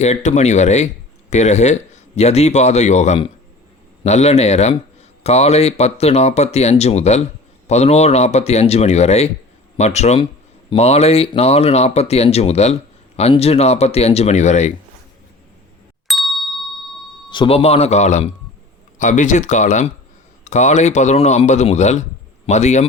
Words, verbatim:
எட்டு மணி வரை. பிறகு யதிபாத யோகம். நல்ல நேரம் காலை பத்து நாற்பத்தி அஞ்சு முதல் பதினோரு நாற்பத்தி அஞ்சு மணி வரை மற்றும் மாலை நாலு நாற்பத்தி அஞ்சு முதல் அஞ்சு நாற்பத்தி அஞ்சு மணி வரை. சுபமான காலம். அபிஜித் காலம் காலை பதினொன்று ஐம்பது முதல் மதியம்